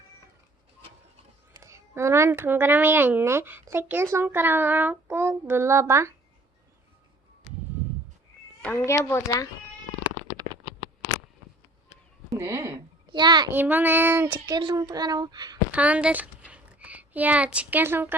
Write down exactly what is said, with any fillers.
노란 동그라미가 있네. 새끼손가락으로 꾹 눌러봐. 넘겨보자. 네. 야, 이번엔 집게손가락 가운데, 야, 집게손가락